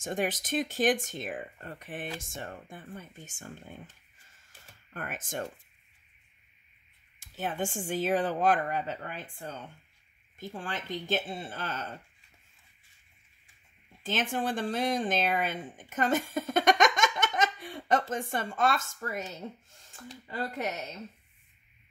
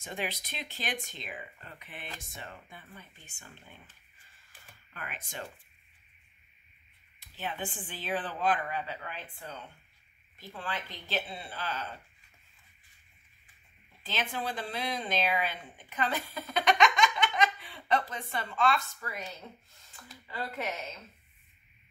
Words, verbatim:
So there's two kids here. Okay, so that might be something. All right, so yeah, this is the year of the water rabbit, right? So people might be getting uh, dancing with the moon there and coming up with some offspring. Okay.